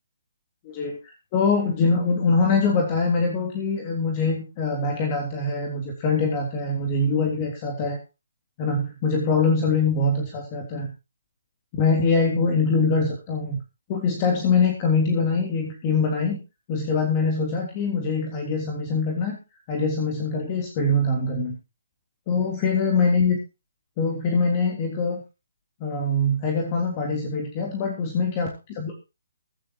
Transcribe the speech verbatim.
जी, तो जिन्हो उन उन्होंने जो बताया मेरे को कि अ, मुझे अ, बैकएंड आता है, मुझे फ्रंट एंड आता है, मुझे यूआई यूएक्स आता है, है ना? मुझे प्रॉब्लम सॉल्विंग बहुत अच्छा से आता है। मैं एआई को इंक्लूड कर सकता हूँ। तो इस टाइप से मैंने एक कमिटी बनाई, एक टीम बनाई, उसके बाद मैंने सोचा कि मुझे एक आइडिया सबमिशन करना है, आइडिया सबमिशन करके इस फील्ड में काम करना है। तो फिर मैंने ये तो फिर मैंने एक अम, हैकाथॉन में पार्टिसिपेट किया तो बट उसमें क्या सब लोग